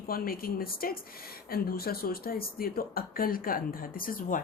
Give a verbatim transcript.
On making mistakes, and दूसरा सोचता है इसलिए तो अक्ल का अंधा. This is what